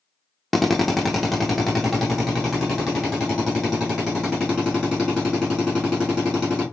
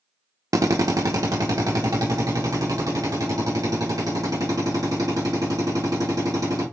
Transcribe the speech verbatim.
(no speech)